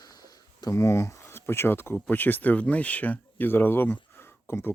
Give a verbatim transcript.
Тому спочатку почистив днище і заразом комплектував.